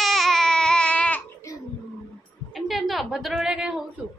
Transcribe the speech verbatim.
ଏମିତି ଏମିତି ଅଭଦ୍ର ଭଳିଆ କାଇଁ ହଉଛୁ?